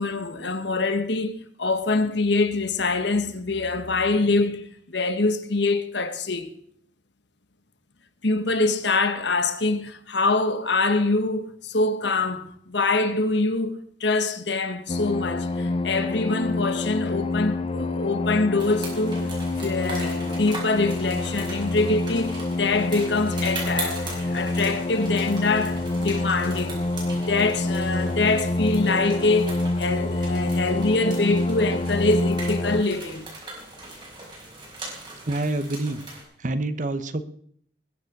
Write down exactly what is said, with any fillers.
Uh, morality often create resilience, where- while lived values create courtesy. People start asking, how are you so calm? Why do you trust them so much? Everyone caution open open doors to uh, deeper reflection, integrity that becomes attra- attractive than the demanding. That's uh, that's feel like a hel- healthier way to encourage ethical living. I agree. And it also